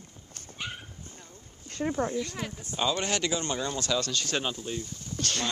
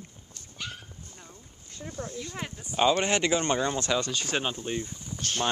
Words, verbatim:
No. You should have brought your stuff. I would have had to go to my grandma's house, and she said not to leave. My